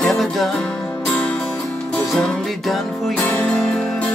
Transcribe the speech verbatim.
ever done was only done for you.